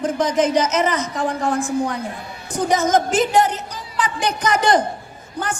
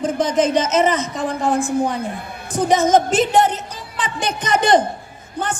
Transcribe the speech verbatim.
berbagai daerah kawan-kawan semuanya. Sudah lebih dari empat dekade masih